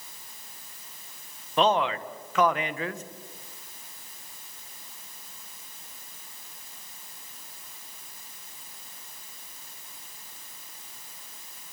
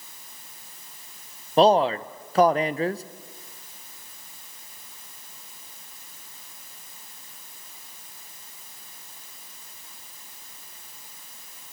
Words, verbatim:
Ford caught Andrews.